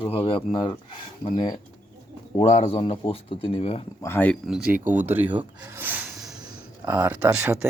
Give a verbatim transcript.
হবে আপনার মানে ওড়ার জন্য প্রস্তুতি নেবে, হাই যে কবুতরই হোক। আর তার সাথে